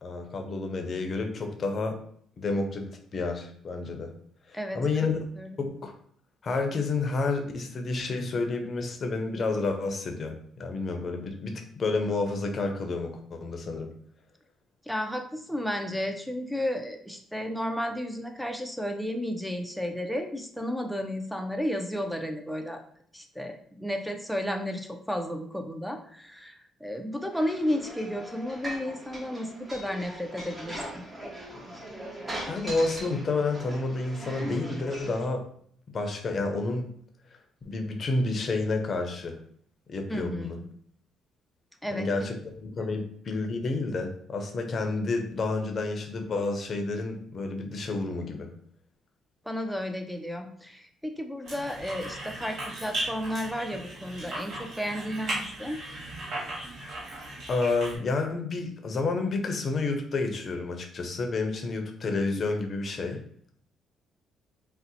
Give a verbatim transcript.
Eee, kablolu medyaya göre çok daha demokratik bir yer bence de. Ama Evet, yine de katılıyorum. çok herkesin her istediği şeyi söyleyebilmesi de beni biraz rahatsız ediyor. Yani bilmiyorum böyle bir, bir tık böyle muhafazakar kalıyorum o konuda sanırım. Ya haklısın bence. Çünkü işte normalde yüzüne karşı söyleyemeyeceğin şeyleri hiç tanımadığın insanlara yazıyorlar hani böyle işte nefret söylemleri çok fazla bu konuda. Ee, bu da bana ilginç geliyor. Tanımadığın bir insandan nasıl bu kadar nefret edebilirsin? Yani o aslında muhtemelen tanımadığı insana değil de daha başka yani onun bir bütün bir şeyine karşı Hı yapıyor hı. bunu. Yani Evet, gerçekten bu tanıyıp bildiği değil de aslında kendi daha önceden yaşadığı bazı şeylerin böyle bir dışa vurumu gibi. bana da öyle geliyor. Peki burada e, işte farklı platformlar var ya bu konuda. En çok beğendiğin hangisi? Ee, Yani bir zamanın bir kısmını YouTube'da geçiriyorum açıkçası. Benim için YouTube televizyon gibi bir şey.